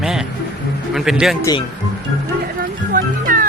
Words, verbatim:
แม่มันเป็นเรื่องจริง